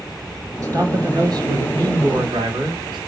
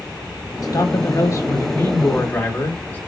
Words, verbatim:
Stop at the house for the lead door, driver.